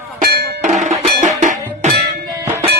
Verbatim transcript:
(no speech)